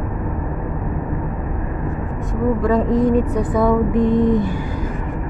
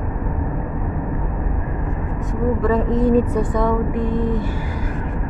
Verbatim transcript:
Sobrang init sa Saudi.